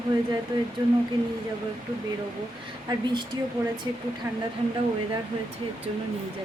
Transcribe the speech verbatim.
হয়ে যায়, তো এর জন্য ওকে নিয়ে যাবো, একটু বেরোবো। আর বৃষ্টিও পড়েছে, একটু ঠান্ডা ঠান্ডা ওয়েদার হয়েছে, এর জন্য নিয়ে যাবো।